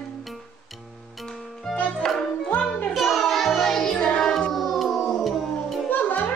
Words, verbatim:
That's a wonderful idea.